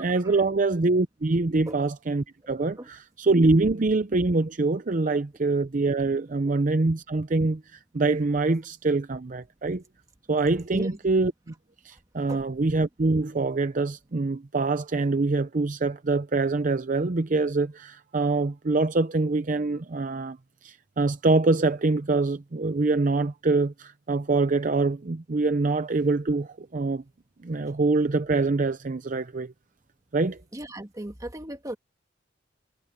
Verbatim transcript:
as long as they believe their past can be recovered. So leaving feel premature, like uh, they are uh, wondering something that might still come back, right? So I think uh, uh, we have to forget the um, past and we have to accept the present as well, because uh, lots of things we can uh, uh, stop accepting because we are not uh, uh, forget, or we are not able to uh, hold the present as things right way, right? Yeah, I think I think people